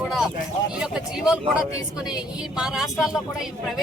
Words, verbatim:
కూడా ఈ యొక్క జీవోలు కూడా తీసుకుని ఈ మా రాష్ట్రాల్లో కూడా ఈ ప్రైవేట్